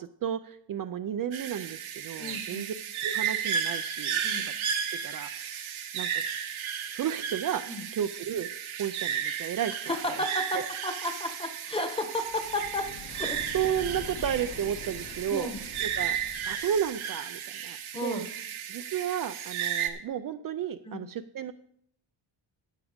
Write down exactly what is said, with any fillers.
ずっと今もうにねんめなんですけど、うん。全然話もないし、とか言ってたら、なんか、その人がうん。今日来る本社のめっちゃ偉い人みたいな人で、そんなことあるって思ったんですけど、なんか、うん。あ、そうなんか、みたいな。で、うん。実は、あの、もう本当に、あの、うん。出店の